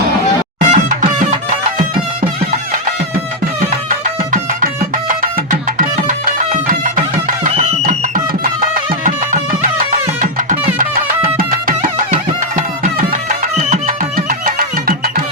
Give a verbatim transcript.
(no speech)